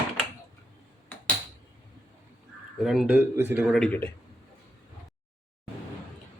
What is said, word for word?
രണ്ട് വിസിലും കൂടെ അടിക്കട്ടെ.